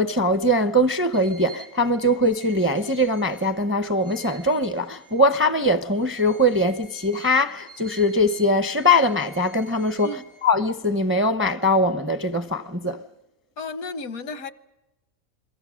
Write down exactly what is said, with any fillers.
条件更适合一点，他们就会去联系这个买家，跟他说我们选中你了。不过他们也同时会联系其他就是这些失败的买家，跟他们说不好意思，你没有买到我们的这个房子。哦，那你们的还